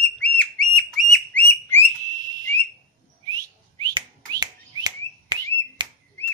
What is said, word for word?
(no speech)